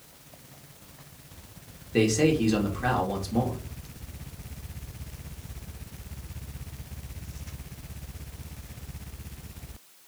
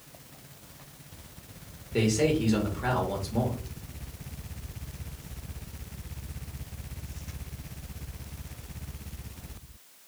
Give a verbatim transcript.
They say he's on the prowl once more.